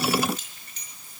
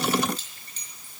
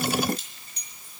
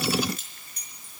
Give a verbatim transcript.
(no speech)